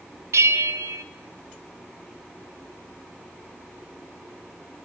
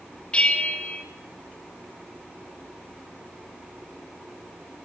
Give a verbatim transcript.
(no speech)